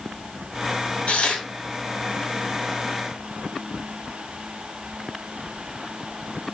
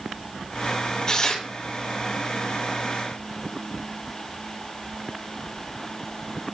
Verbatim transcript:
(no speech)